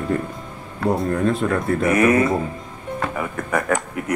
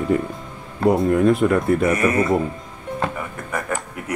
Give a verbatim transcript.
Jadi Bongyonya sudah tidak hmm. terhubung. Kalau kita add video